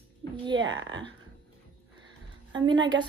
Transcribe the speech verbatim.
Yeah. I mean, I guess